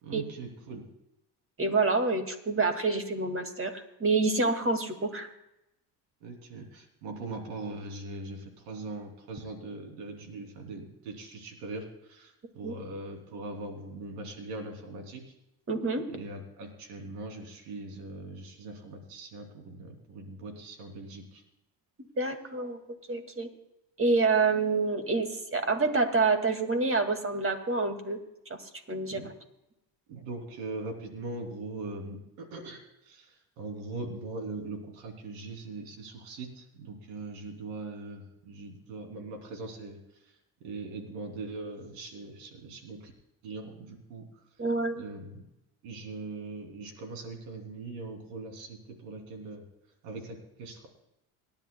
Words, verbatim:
Et OK, cool. et voilà, et du coup, bah, après, j'ai fait mon master. Mais ici en France, du coup. OK. Moi, pour ma part, euh, j'ai j'ai fait trois ans, trois ans de, d'études, enfin, d'é- d'études supérieures pour, euh, pour avoir mon mon bachelier en informatique. Mhm. Et ac- actuellement, je suis, euh, je suis informaticien pour une, pour une boîte ici en Belgique. D'accord, ok, ok. Et, euh, et c'est- en fait, ta, ta, ta journée, elle ressemble à quoi un peu? Genre, si tu peux me dire. Donc, euh, rapidement, en gros, euh, en gros, moi, le, le contrat que j'ai, c'est c'est sur site. Donc, euh, je dois, euh, je dois, ma, ma présence est, est, est demandée euh, chez, chez, chez mon client. Du coup, Ouais. Euh, je, je commence à huit heures trente et en gros la société pour laquelle, euh, avec laquelle je